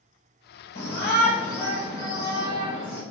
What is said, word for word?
(no speech)